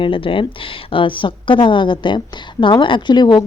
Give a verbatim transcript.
ಹೇಳಿದ್ರೆ ಸಕ್ಕತ್ತಾಗುತ್ತೆ. ನಾವು ಆ್ಯಕ್ಚುಲಿ ಹೋಗಿ